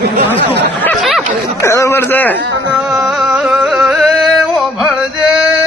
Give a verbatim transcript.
બરાબર છે.